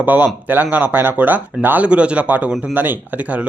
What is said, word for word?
ప్రభావం తెలంగాణ పైన కూడా నాలుగు రోజుల పాటు ఉంటుందని అధికారులు